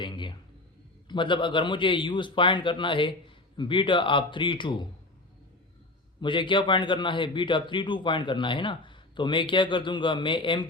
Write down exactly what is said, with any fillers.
देंगे। मतलब अगर मुझे यूज़ फाइंड करना है बीटा ऑफ थ्री टू, मुझे क्या फाइंड करना है, beta of three to find करना है ना, तो मैं क्या कर दूंगा, मैं एम